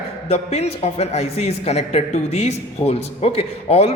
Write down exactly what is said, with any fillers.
the pins of an I C is connected to these holes. Okay, all